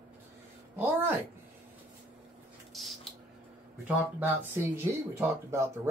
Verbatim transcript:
All right. We talked about C G. We talked about the